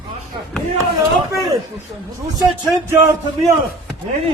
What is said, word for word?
Miano, open it! Who said Tim Johnson? Miano.